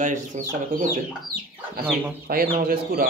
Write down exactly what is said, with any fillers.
Zdaje się, że są strzały koguty. Znaczy, no, no. Ta jedna może jest kura,